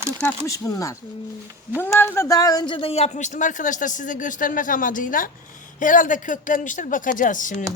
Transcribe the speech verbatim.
Kök atmış bunlar. Hmm. Bunları da daha önceden yapmıştım arkadaşlar, size göstermek amacıyla. Herhalde köklenmiştir, bakacağız şimdi.